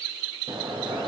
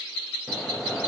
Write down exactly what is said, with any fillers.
(no speech)